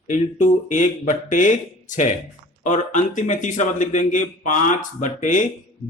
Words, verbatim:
into एक बट्टे छह, और अंतिम में तीसरा पद लिख देंगे पांच बट्टे